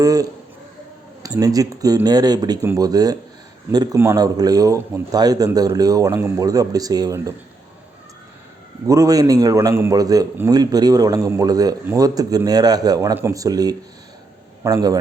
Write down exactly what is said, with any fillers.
நெஞ்சுக்கு நேரே பிடிக்கும்போது நெருக்கமானவர்களையோ உன் தாய் தந்தவர்களையோ வணங்கும் பொழுது அப்படி செய்ய வேண்டும். குருவை நீங்கள் வணங்கும் பொழுது, முயில் பெரியவர் வணங்கும் பொழுது முகத்துக்கு நேராக வணக்கம் சொல்லி வணங்க வேண்டும்.